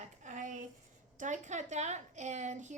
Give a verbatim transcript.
I die cut that, and here